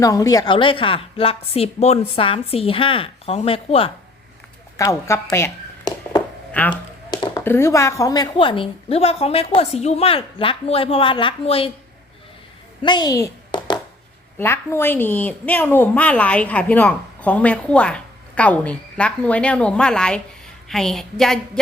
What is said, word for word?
น้องเรียกเอาเลยค่ะหลักสิบบนสามสี่ห้าของแม่ขั้วเก้ากับแปดเอาหรือว่าของแม่ขั้วนี่หรือว่าของแม่ขั้วสิยูมาหลักหน่วยเพราะว่าหลักหน่วยในหลักหน่วยนี่แนวโน้มมาหลายค่ะพี่น้องของแม่ขั้วเก่านี่หลักหน่วยแนวโน้มมาหลายให้ยา